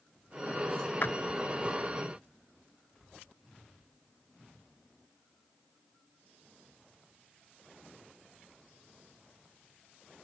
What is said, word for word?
(no speech)